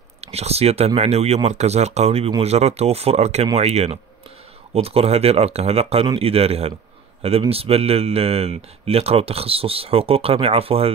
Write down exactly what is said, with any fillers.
شخصيته المعنوية مركزها القانوني بمجرد توفر أركان معينة. اذكر هذه الأركان، هذا قانون إداري. هذا هذا بالنسبة للي يقرأوا تخصص حقوق ما يعرفوا هذا